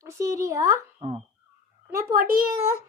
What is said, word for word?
සිරියා මේ පොඩි